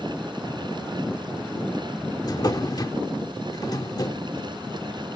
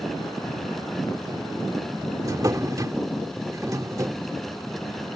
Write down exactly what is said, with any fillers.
(no speech)